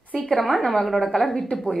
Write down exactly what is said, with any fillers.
சீக்கிரமாக நம்மளோட கலர் விட்டு போயிடும்.